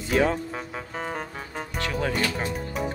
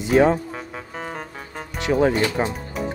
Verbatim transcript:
Нельзя человеком.